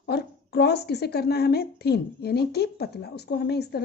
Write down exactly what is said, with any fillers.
और क्रॉस किसे करना है हमें, थिन यानी कि पतला, उसको हमें इस तरह